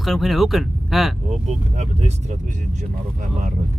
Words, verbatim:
تقريبا هنا هو كان ها هو بوكن ابدا يسترات ويزيد جي معروفه مره